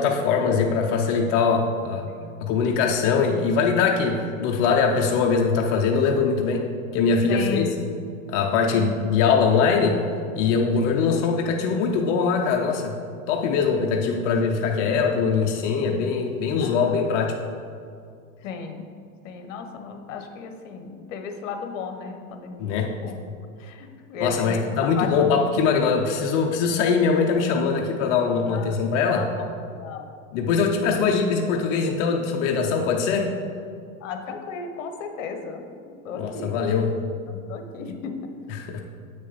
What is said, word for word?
plataformas para facilitar a, a comunicação e, e validar que do outro lado é a pessoa mesmo que está fazendo. Eu lembro muito bem que a minha filha Sim. fez a parte de aula online e o governo lançou um aplicativo muito bom lá, cara. Nossa, top mesmo o aplicativo para verificar que é ela, pelo login e senha, bem, bem usual, bem prático. Sim, sim. Nossa, acho que assim, teve esse lado bom, né? Né? Nossa, mas tá muito bom o papo aqui, Magno. Eu preciso, preciso sair, minha mãe tá me chamando aqui para dar uma, uma atenção para ela. Depois eu te peço mais dicas em português, então, sobre redação, pode ser? Ah, tranquilo, com certeza. Tô Nossa, aqui. valeu. Tô aqui.